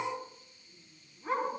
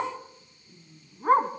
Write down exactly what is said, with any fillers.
(no speech)